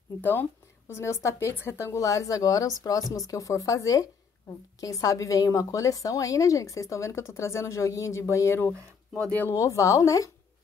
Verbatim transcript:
Então, os meus tapetes retangulares agora, os próximos que eu for fazer, quem sabe vem uma coleção aí, né, gente? Que vocês estão vendo que eu tô trazendo um joguinho de banheiro modelo oval, né?